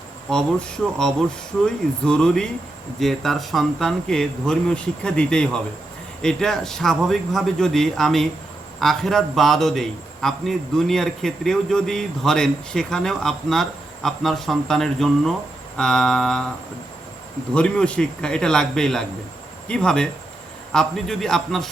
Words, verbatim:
অবশ্য অবশ্যই জরুরি যে তার সন্তানকে ধর্মীয় শিক্ষা দিতেই হবে। এটা স্বাভাবিকভাবে যদি আমি আখিরাত বাদও দেই, আপনি দুনিয়ার ক্ষেত্রেও যদি ধরেন, সেখানেও আপনার আপনার সন্তানের জন্য ধর্মীয় শিক্ষা এটা লাগবেই লাগবে। কিভাবে? আপনি যদি আপনার